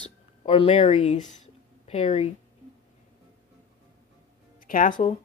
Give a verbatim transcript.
or Mary's Perry Castle.